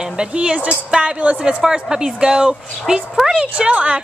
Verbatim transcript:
But he is just fabulous, and as far as puppies go, he's pretty chill actually.